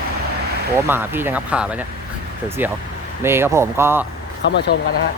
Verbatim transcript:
โอ้หมาพี่จะงับขาไปเนี่ยเสียวๆนี่ครับผมก็เข้ามาชมกันนะฮะ